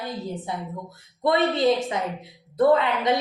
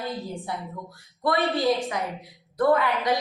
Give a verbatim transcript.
ये साइड हो, कोई भी एक साइड, दो एंगल